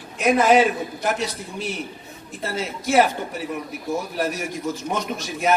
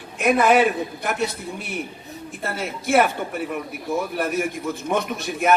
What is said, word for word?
Ένα έργο που κάποια στιγμή ήταν και αυτό περιβαλλοντικό, δηλαδή ο κυβωτισμός του Ξηριάκη,